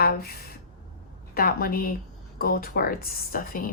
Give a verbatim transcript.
have that money go towards stuffing